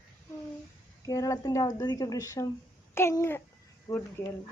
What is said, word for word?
കേരളത്തിന്റെ ഔദ്യോഗിക വൃക്ഷം തെങ്ങ്. Good girl.